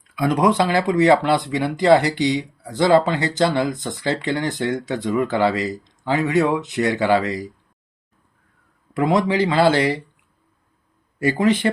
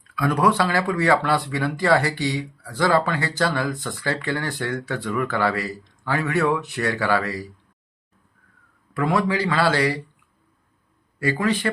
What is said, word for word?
अनुभव सांगण्यापूर्वी आपणास विनंती आहे की जर आपण हे चॅनल सबस्क्राईब केले नसेल तर जरूर करावे आणि व्हिडिओ शेअर करावे. प्रमोद मेळी म्हणाले, एकोणीसशे